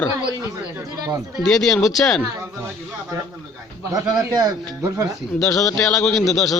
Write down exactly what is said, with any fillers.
দিয়ে দিয়েন, বুঝছেন? দশ হাজার টাকা লাগবে কিন্তু, দশ হাজার